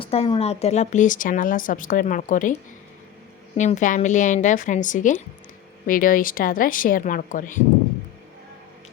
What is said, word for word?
ಹೊಸದಾಗಿ ನೋಡಾತಿರಲ್ಲ ಪ್ಲೀಸ್ ಚಾನಲ್ನ ಸಬ್ಸ್ಕ್ರೈಬ್ ಮಾಡ್ಕೊರಿ. ನಿಮ್ಮ ಫ್ಯಾಮಿಲಿ ಆ್ಯಂಡ್ ಫ್ರೆಂಡ್ಸಿಗೆ ವಿಡಿಯೋ ಇಷ್ಟ ಆದರೆ ಶೇರ್ ಮಾಡ್ಕೊರಿ.